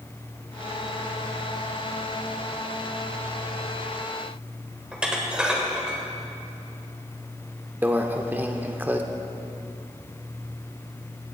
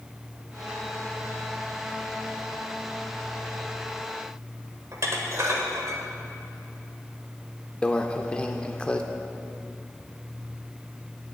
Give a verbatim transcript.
Door opening and closing.